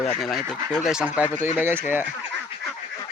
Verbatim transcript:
Ulat na lang ito. Pero guys, ang pipe ito iba guys, kaya